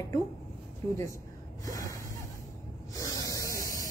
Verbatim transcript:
to do this.